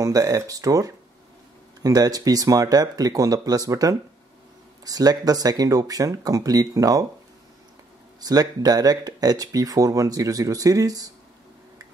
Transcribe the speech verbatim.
from the App Store. In the H P Smart app, click on the plus button. Select the second option, Complete Now. Select Direct H P four one zero zero series.